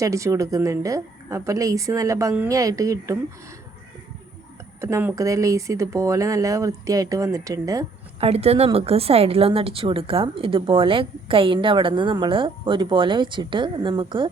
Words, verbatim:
Just അടിച്ചു കൊടുക്കുന്നുണ്ട്. അപ്പോൾ ലേസ് നല്ല ഭംഗിയായിട്ട് കിട്ടും. അപ്പം നമുക്കിത് ലേസ് ഇതുപോലെ നല്ല വൃത്തിയായിട്ട് വന്നിട്ടുണ്ട്. അടുത്തത് നമുക്ക് സൈഡിലൊന്ന് അടിച്ചു കൊടുക്കാം. ഇതുപോലെ കൈയിൻ്റെ അവിടെ നിന്ന് നമ്മൾ ഒരുപോലെ വെച്ചിട്ട് നമുക്ക്